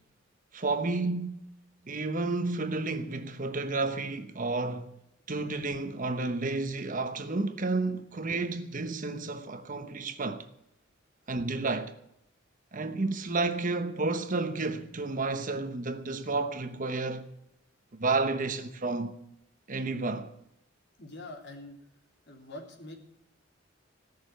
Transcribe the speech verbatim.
For me, even fiddling with photography or doodling on a lazy afternoon can create this sense of accomplishment and delight. And it's like a personal gift to myself that does not require validation from anyone. Yeah, and uh, what's make